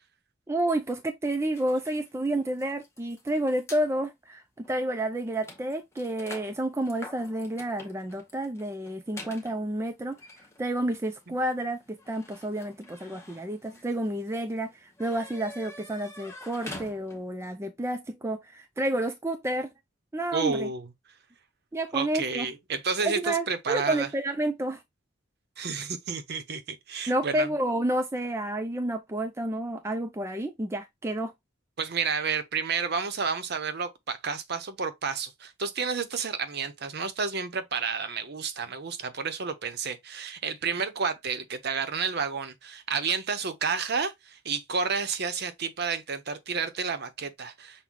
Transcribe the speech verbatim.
Uy, pues qué te digo, soy estudiante de arte y traigo de todo. Traigo la regla T, que son como esas reglas grandotas de cincuenta a un metro. Traigo mis escuadras, que están pues obviamente pues algo afiladitas. Traigo mi regla, luego así de acero, que son las de corte o las de plástico. Traigo los cúter. No, hombre, Uh, ya con ok, eso. entonces sí Es estás más, solo con el preparada. pegamento. Lo Bueno, pego, no sé, ahí una puerta o no, algo por ahí y ya, quedó. pues mira, a ver, primero vamos a, vamos a verlo pa- cas- paso por paso. Entonces tienes estas herramientas, ¿no? Estás bien preparada, me gusta, me gusta, por eso lo pensé. El primer cuate, el que te agarró en el vagón, avienta su caja y corre hacia, hacia ti para intentar tirarte la maqueta.